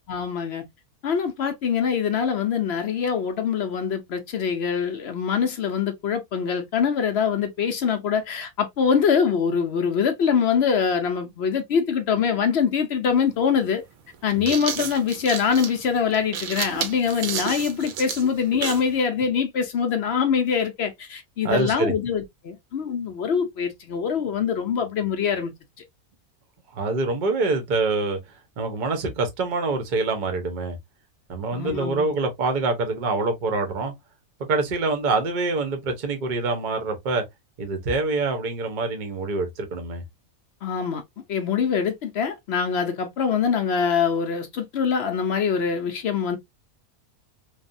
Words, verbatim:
ஆமாங்க. ஆனா பார்த்தீங்கன்னா, இதனால வந்து நெறைய உடம்புல வந்து பிரச்சனைகள், மனசுல வந்து குழப்பங்கள், கணவர் ஏதாவது வந்து பேசினா கூட அப்போ வந்து ஒரு ஒரு விதத்தில நம்ம வந்து நம்ம இத தீர்த்துக்கிட்டோமே, வஞ்சம் தீர்த்துக்கிட்டோமேன்னு தோணுது. அ "நீ மாத்திரம் தான் பிஸியா, நானும் பிஸியா தான் விளையாடிட்டு இருக்கிறேன்." அப்படிங்கிற மாரி நான் எப்படி பேசும்போது நீ அமைதியா இருந்தியா, நீ பேசும்போது நான் அமைதியா இருக்கேன். அது இதெல்லாம் சரி. உதவுச்சு. ஆனா வந்து உறவு போயிருச்சுங்க. உறவு வந்து ரொம்ப அப்படியே முறிய ஆரம்பிச்சுருச்சு. அது ரொம்பவே த நமக்கு மனசுக்கு கஷ்டமான ஒரு செயலா மாறிடுமே! நம்ம வந்து இந்த ஆமாங்க. உறவுகள பாதுகாக்கிறதுக்கு தான் அவ்வளோ போராடுறோம். இப்ப கடைசியில வந்து அதுவே வந்து பிரச்சனைக்குரியதா மாறுறப்ப, "இது தேவையா?" அப்படிங்கிற மாரி நீங்க முடிவு எடுத்திருக்கணுமே! ஆமா. என் முடிவு எடுத்துட்டேன். நாங்க அதுக்கப்புறம் வந்து நாங்க ஒரு சுற்றுலா அந்த மாரி ஒரு விஷயம் வந்து